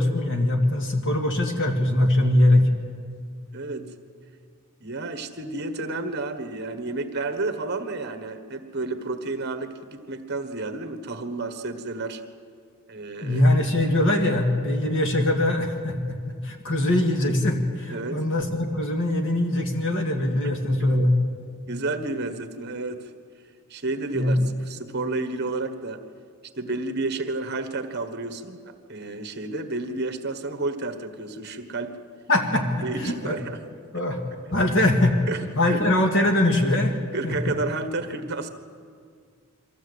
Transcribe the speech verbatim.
Yani yaptığın sporu boşa çıkartıyorsun akşam yiyerek. Evet. Ya işte diyet önemli abi. Yani yemeklerde de falan da yani hep böyle protein ağırlıklı gitmekten ziyade değil mi? Tahıllar, sebzeler. Ee, Yani şey diyorlar ya, belli bir yaşa kadar kuzuyu yiyeceksin. evet. Ondan sonra kuzunun yediğini yiyeceksin diyorlar ya belli bir yaştan sonra da. Güzel bir benzetme. Evet. Şey de diyorlar Yani sp- sporla ilgili olarak da işte belli bir yaşa kadar halter kaldırıyorsun. Ee, şeyde belli bir yaştan sonra holter takıyorsun. Şu kalp şey var ya. halter, halter holtere dönüşüyor. kırka kadar halter, kırktan